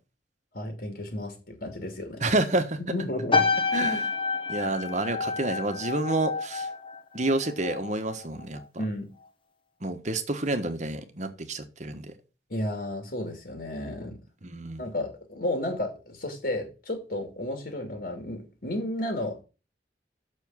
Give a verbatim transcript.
はい、勉強しますっていう感じですよね。いやー、でもあれは勝てないです。まあ、自分も利用してて思いますもんね、やっぱ。うん。もうベストフレンドみたいになってきちゃってるんで。いやー、そうですよね。うなんん。か、もうなんか、そしてちょっと面白いのが、みみんなの